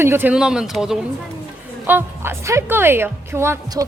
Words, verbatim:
이거 제 눈 하면 저 좀 어, 아, 살 거예요. 교환 저